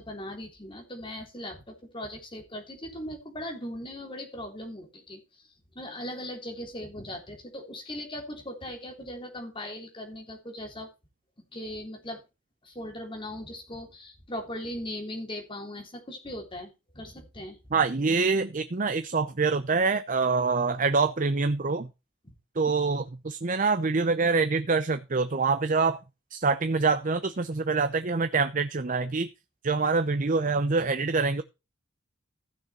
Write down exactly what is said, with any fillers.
बना रही थी ना, तो मैं ऐसे लैपटॉप पे प्रोजेक्ट सेव करती थी, तो मेरे को बड़ा ढूँढने में बड़ी प्रॉब्लम होती थी। मतलब अलग-अलग जगह सेव हो जाते थे, तो उसके लिए क्या कुछ होता है क्या? कुछ ऐसा कंपाइल करने का कुछ ऐसा कि मतलब फ़ोल्डर बनाऊँ जिसको प्रॉपर्ली नेमिंग दे पाऊँ, ऐसा कुछ भी होता है? कर सकते हैं? हाँ, ये एक ना एक सॉफ्टवेयर होता है एडोब प्रीमियम प्रो। तो उसमें ना वीडियो वगैरह एडिट कर सकते हो। तो वहाँ पे जब आप स्टार्टिंग में जाते हो तो उसमें सबसे पहले आता है कि हमें टेम्पलेट चुनना है कि जो हमारा वीडियो है हम जो एडिट करेंगे